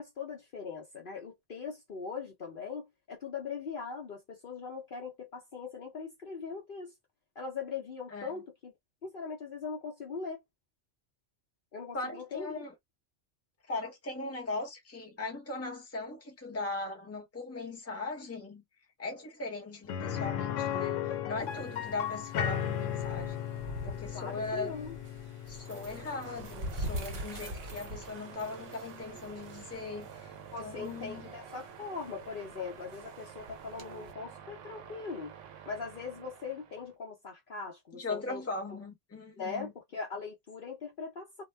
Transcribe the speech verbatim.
faz toda a diferença, né? O texto hoje também é tudo abreviado, as pessoas já não querem ter paciência nem para escrever um texto. Elas abreviam é. tanto que, sinceramente, às vezes eu não consigo ler. Eu não consigo entender. Fora que tem um negócio que a entonação que tu dá no, por mensagem é diferente do pessoalmente, né? Não é tudo que dá pra se falar por mensagem. Porque claro soa, soa errado, soa de um jeito que a pessoa não tava com aquela intenção de dizer. Você então... entende dessa forma, por exemplo. Às vezes a pessoa tá falando num tom super tranquilo, mas às vezes você entende como sarcástico. De outra forma. Como, uhum. né? Porque a leitura é a interpretação.